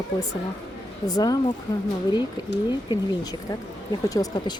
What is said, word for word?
написано. Замок, Новий рік і пінгвінчик, так? Я хотіла сказати, що